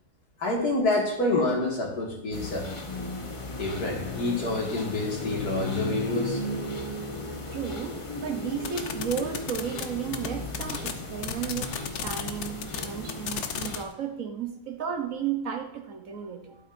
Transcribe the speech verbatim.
I think that's why Marvel's approach feels uh, different. Each origin builds the larger universe. True, but D C's bold storytelling lets them experiment with time, dimensions, and broader themes without being tied to continuity.